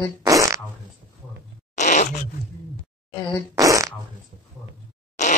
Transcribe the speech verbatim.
How can I stay close? How can I stay close?